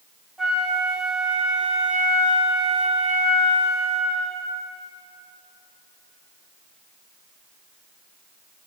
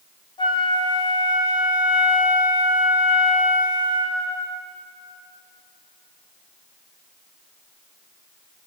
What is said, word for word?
(no speech)